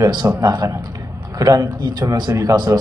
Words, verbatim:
그래서 나가는 그런 이 조명섭이 가수로